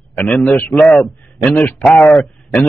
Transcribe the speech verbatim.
And in this love, in this power, in